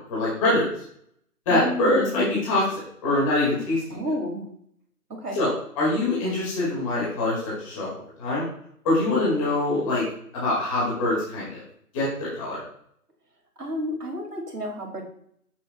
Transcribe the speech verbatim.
for like predators. That birds might be toxic or not even tasty good. Oh, okay. So, are you interested in why the colors start to show up over time? Or do you want to know like about how the birds kind of get their color? Um, I would like to know how birds